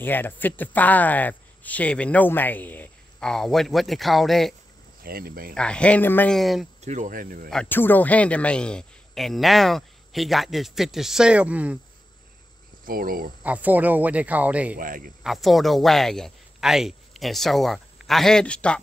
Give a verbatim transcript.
He had a fifty-five Chevy Nomad. Uh, what what they call that? Handyman. A handyman. Two-door handyman. A two-door handyman. And now he got this fifty-seven. Four-door. A four-door, what they call that? Wagon. A four-door wagon. Hey, and so uh, I had to stop